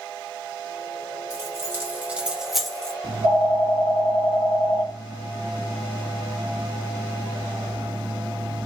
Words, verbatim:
(no speech)